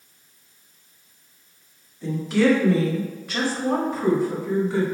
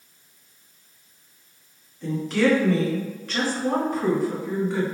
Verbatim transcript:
Then give me just one proof of your goodness.